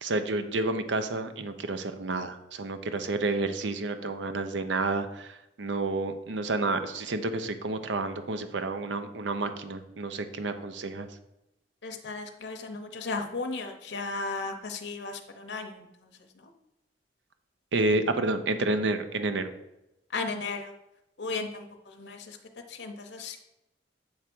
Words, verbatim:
O sea, yo llego a mi casa y no quiero hacer nada. O sea, no quiero hacer ejercicio, no tengo ganas de nada. No, no, o sea, nada. Sí siento que estoy como trabajando como si fuera una, una máquina. No sé qué me aconsejas. Te están esclavizando mucho. O sea, junio ya casi vas para un año, entonces, ¿no? Eh, ah, perdón, entré en enero, en enero. Ah, en enero. Uy, en tan pocos meses que te sientas así.